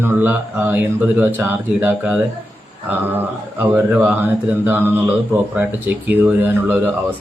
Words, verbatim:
ുള്ള എൺപത് രൂപ ചാർജ് ഈടാക്കാതെ അവരുടെ വാഹനത്തിൽ എന്താണെന്നുള്ളത് പ്രോപ്പറായിട്ട് ചെക്ക് ചെയ്ത് വരാനുള്ള ഒരു അവസരം